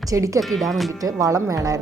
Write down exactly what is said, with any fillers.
ചെടിക്കൊക്കെ ഇടാൻ വേണ്ടിയിട്ട് വളം വേണമായിരുന്നു.